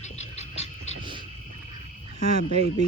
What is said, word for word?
Hi, baby.